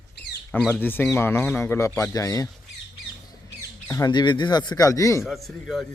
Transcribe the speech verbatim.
ਅਮਰਜੀਤ ਸਿੰਘ ਮਾਨ ਉਹਨਾਂ ਕੋਲ ਆਪਾਂ ਅੱਜ ਆਏ ਹਾਂ। ਹਾਂਜੀ ਵੀਰ ਜੀ, ਸਤਿ ਸ਼੍ਰੀ ਅਕਾਲ ਜੀ। ਸਤਿ ਸ਼੍ਰੀ ਅਕਾਲ ਜੀ।